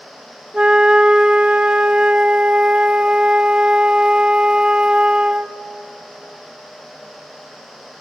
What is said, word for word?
(no speech)